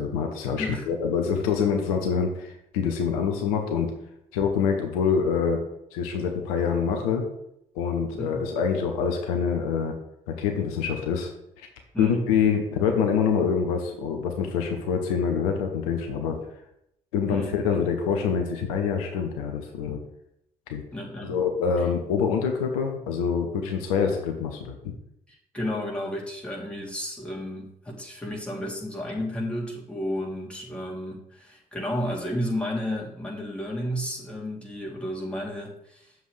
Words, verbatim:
Das habe ich schon gesagt, aber es ist trotzdem interessant zu hören, wie das jemand anderes so macht. Und ich habe auch gemerkt, obwohl äh, ich das schon seit ein paar Jahren mache und äh, es eigentlich auch alles keine äh, Raketenwissenschaft ist, mhm. irgendwie hört man immer noch mal irgendwas, was man vielleicht schon vorher zehnmal gehört hat und denkt schon, aber irgendwann fällt dann so der Groschen und denkt sich, ah ja, stimmt, ja, das äh, okay. Ja, ja. Also ähm, Ober-Unterkörper, also wirklich ein Zweier-Split machst du da. Genau, genau, richtig. Ja, irgendwie ist, ähm, hat sich für mich so am besten so eingependelt und ähm, genau, also irgendwie so meine, meine Learnings, ähm, die oder so meine